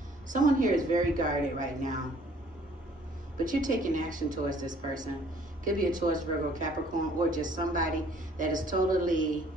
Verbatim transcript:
Someone here is very guarded right now, but you're taking action towards this person. Could be a Taurus, Virgo, Capricorn, or just somebody that is totally